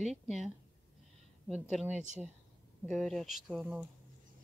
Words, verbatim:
Летняя. В интернете говорят, что оно